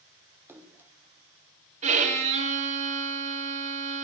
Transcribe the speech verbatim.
(no speech)